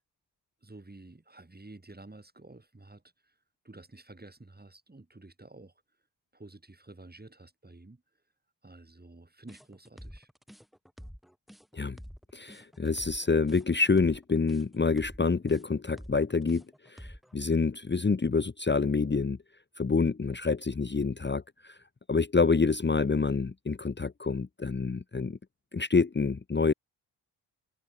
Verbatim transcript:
so wie Javier dir damals geholfen hat, du das nicht vergessen hast und du dich da auch positiv revanchiert hast bei ihm. Also, finde ich großartig. Ja, ja, es ist, äh, wirklich schön. Ich bin mal gespannt, wie der Kontakt weitergeht. Wir sind wir sind über soziale Medien verbunden. Man schreibt sich nicht jeden Tag, aber ich glaube, jedes Mal, wenn man in Kontakt kommt, dann, ähm, entsteht 'n neues